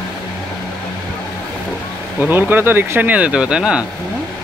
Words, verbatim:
Role করে তো রিক্সা নিয়ে যেতে হবে, তাই না?